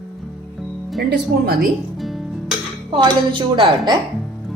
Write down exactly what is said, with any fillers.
രണ്ട് സ്പൂൺ മതി. ഓയിലൊന്ന് ചൂടാവട്ടെ.